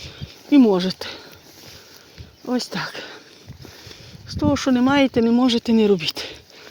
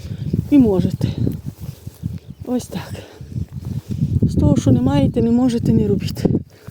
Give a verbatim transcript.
і можете. Ось так. З того, що не маєте, не можете, не робіть.